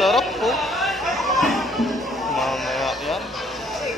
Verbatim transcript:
Sarap po. Mamaya yan.